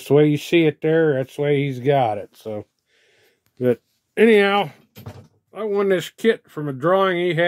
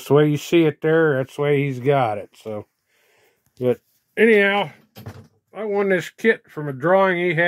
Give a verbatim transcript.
the way you see it there, that's the way he's got it. So, but anyhow, I won this kit from a drawing he had.